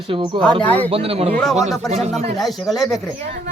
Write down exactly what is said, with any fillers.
ನೂರ ಒಂದು ಪರ್ಸೆಂಟ್ ನಮಗೆ ನ್ಯಾಯ ಸಿಗಲೇಬೇಕ್ರಿ.